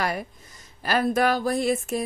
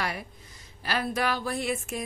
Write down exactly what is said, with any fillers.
and uh, वही इसके